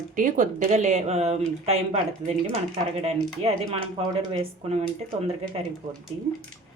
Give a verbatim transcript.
కాబట్టి కొద్దిగా లే టైం పడుతుందండి మనకు కరగడానికి. అదే మనం పౌడర్ వేసుకున్నామంటే తొందరగా కరిగిపోద్ది.